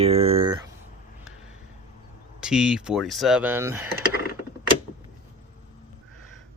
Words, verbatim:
Here, T forty-seven.